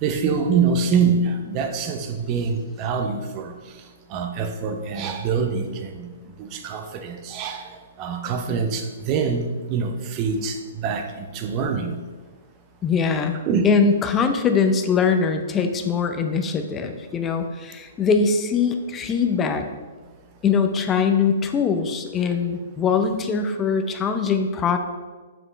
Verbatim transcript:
they feel, you know, seen. That sense of being valued for uh, effort and ability can boost confidence. Uh, confidence then, you know, feeds back into learning. Yeah, and confidence learner takes more initiative. You know, they seek feedback, you know, try new tools and volunteer for challenging projects.